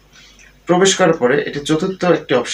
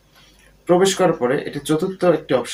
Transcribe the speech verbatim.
প্রবেশ করার পরে এটা চতুর্থ একটি অপশন